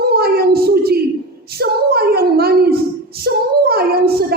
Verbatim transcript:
semua yang suci, semua yang manis, semua yang sedap